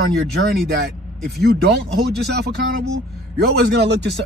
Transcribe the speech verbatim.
on your journey that if you don't hold yourself accountable, you're always going to look to